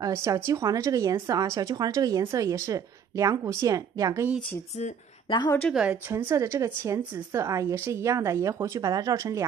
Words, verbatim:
呃小鸡黄的这个颜色啊，小鸡黄的这个颜色也是两股线两根一起织，然后这个纯色的这个浅紫色啊也是一样的，也回去把它绕成两